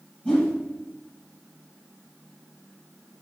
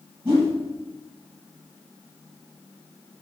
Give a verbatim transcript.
(no speech)